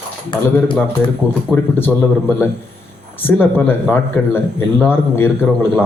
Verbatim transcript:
பல பேருக்கு நான் பேர் குறிப்பிட்டு சொல்ல விரும்பலை. சில பல நாட்களில் எல்லாருக்கும் இங்கே இருக்கிறவங்களுக்கு